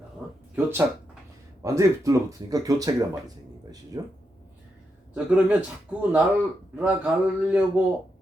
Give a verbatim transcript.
교착. 완전히 들러붙으니까 교착이란 말이 생긴 것이죠. 자, 그러면 자꾸 날아가려고